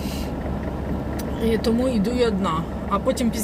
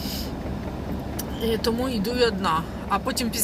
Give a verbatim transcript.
І тому йду я одна. А потім після